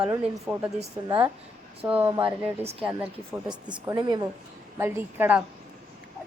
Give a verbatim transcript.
వాళ్ళు నేను ఫోటో తీస్తున్నా. సో మా రిలేటివ్స్కి అందరికీ ఫొటోస్ తీసుకొని మేము మళ్ళీ ఇక్కడ